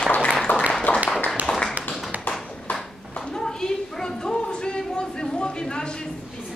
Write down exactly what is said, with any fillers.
Ну і продовжуємо зимові наші